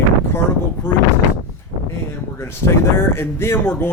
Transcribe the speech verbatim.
Carnival Cruises, and we're going to stay there, and then we're going